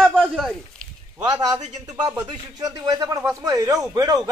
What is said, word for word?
વાત હાથી જંતુ બા બધું શિક્ષણ થી હોય છે પણ વસમાં હીરો ઉભેડો